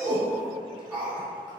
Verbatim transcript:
(no speech)